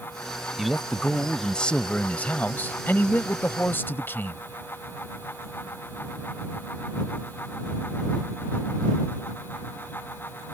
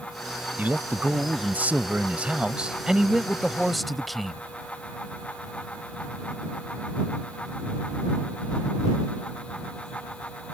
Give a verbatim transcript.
He left the gold and silver in his house, and he went with the horse to the king.